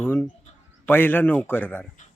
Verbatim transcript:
म्हणून पहिला नोकरदार